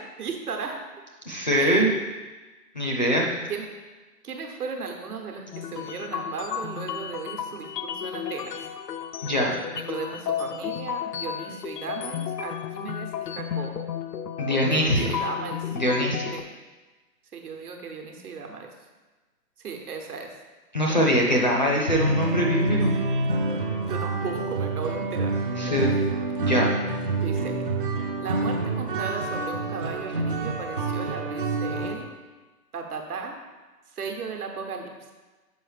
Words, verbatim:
¿Y Sí, ni idea. ¿Quién- ¿Quiénes fueron algunos de los que se unieron a Pablo luego de oír su discurso en Atenas? Ya, Nicodemo y su familia, Dionisio y Dámaris, Arquímedes y Jacobo. Dionisio. Y Dámaris. Dionisio. Sí. Sí, yo digo que Dionisio y Dámaris. Sí, esa es. No sabía que Dámaris era un nombre bíblico. Yo tampoco, me acabo de enterar. Sí, ya. Dice, la muerte montada sobre un caballo amarillo pareció la vez de él, tatatá, sello del apocalipsis.